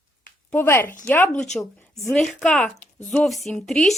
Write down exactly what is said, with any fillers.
поверх яблучок злегка зовсім трішки